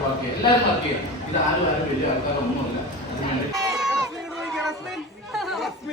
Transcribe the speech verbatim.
എല്ലാവരും വർക്ക് ചെയ്യാം. ഇത് ആരും ആരും വലിയ ആൾക്കാരൊന്നുമില്ല.